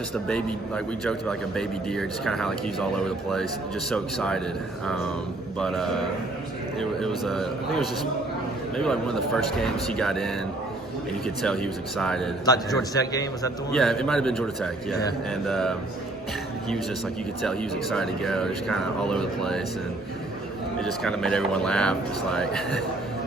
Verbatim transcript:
Just a baby, like we joked about, like a baby deer, just kind of how like he's all over the place, just so excited. Um, but uh, it, it was a, I think it was just maybe like one of the first games he got in, and you could tell he was excited. Like the Georgia Tech game, was that the one? Yeah, it might have been Georgia Tech. Yeah, yeah. and um, he was just like, you could tell he was excited to go, just kind of all over the place, and it just kind of made everyone laugh, just like.